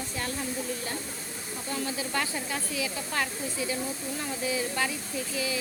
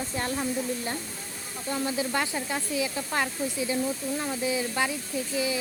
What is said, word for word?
আছি আলহামদুলিল্লাহ। তো আমাদের বাসার কাছে একটা পার্ক হয়েছে, এটা নতুন, আমাদের বাড়ির থেকে